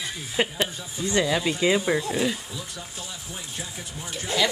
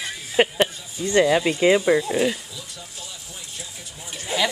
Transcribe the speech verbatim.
He's a happy camper.